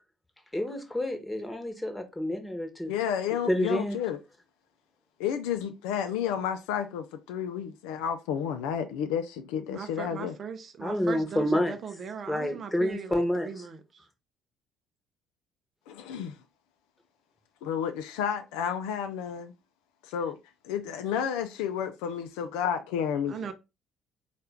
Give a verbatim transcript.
It was quick. It only took like a minute or two. Yeah, it don't, it don't kill it. It just had me on my cycle for three weeks and off for one. I had to get that shit, get that my shit fir- out of there. First, my I was first dose of Depo-Vera, like I was in my three, period four like months. three months. But with the shot, I don't have none. So it, none of that shit worked for me. So God carrying me. I know.